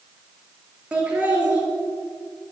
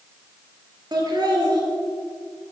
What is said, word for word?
Are you crazy?